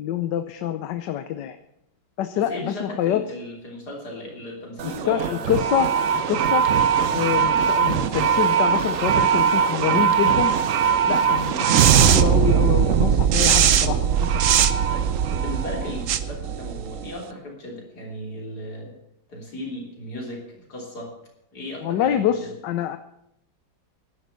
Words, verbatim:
اليوم ده بالشهر ده، حاجه شبه كده يعني. بس بس هي لا دي بس ما شدك في الم- في خيطش ال- في المسلسل التمثيل القصه ولا ال- القصه القصه آه، التمثيل بتاع مثلا خياطة ممكن يكون كان رهيب جدا. لا حلو قوي قوي قوي، انصح باي حد بصراحه، انصح. طيب بالنسبه لك المسلسلات كانوا ايه اكتر حاجه بتشدك؟ يعني التمثيل، الميوزك، القصه، ايه اكتر حاجه والله كانت بص، بتشدك؟ انا